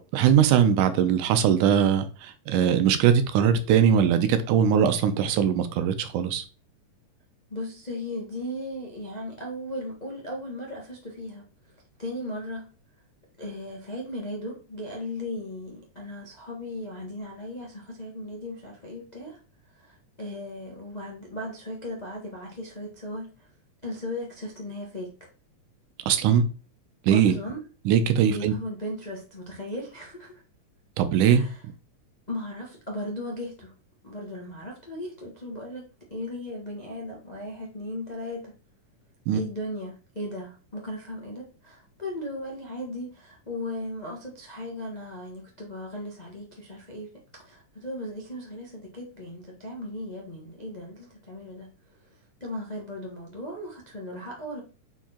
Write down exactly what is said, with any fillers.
هل مثلًا بعد اللي حصل ده آآ المشكلة دي اتكررت تاني والّا دي كانت أول مرّة أصلًا تحصل وما اتكررتش خالص؟ بُص هي دي يعني أول قُل أول مرّة قفشته فيها، تاني مرّة آآ في عيد ميلاده جه قال لي: "أنا صحابي واعدين عليَّ عشان خاطر عيد ميلادي." ومش عارفة إيه وبتاع، آآ وبعد بعد شوية كده بقى قعد يبعت لي شوية صور، الصور دي اكتشفت إن هي fake. أصلًا! ليه؟ أصلًا ليه كده يfake؟ جايبها من Pinterest متخيل؟ طب ليه؟ ما أعرفش برضه واجهته، برضه لمّا عرفت واجهته قُلت له: "باقول لك إيه لي يا بني آدم واحد، اتنين، تلاتة إيه إمم. الدنيا، إيه ده، ممكن أفهم إيه ده؟" برضه قال لي: "عادي وما قصدتش حاجة، أنا يعني كنت باغلس عليكِ." مش عارفة إيه وبتاع، قُلت له: "بس دي كده مش غلاسة دي كدب يعني أنت بتعمل إيه يا ابني، إيه ده، إيه اللي أنت بتعمله ده؟" طبعًا غيّر برضه الموضوع وما خدش منه لا حق ولا